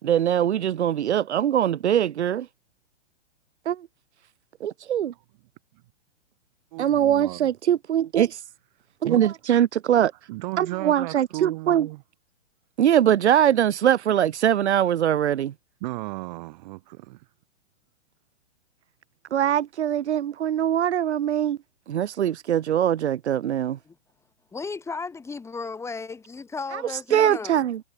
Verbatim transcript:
Then now we just gonna be up. I'm going to bed, girl. Um, me too. I'm gonna watch like two point six. It's ten o'clock. Don't I'm gonna watch like two point. Yeah, but Jai done slept for like seven hours already. Oh, okay. Glad Kelly didn't pour no water on me. Her sleep schedule all jacked up now. We tried to keep her awake. You told I'm us still tired.